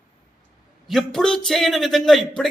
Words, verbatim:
ఎప్పుడూ చేయని విధంగా ఇప్పటికీ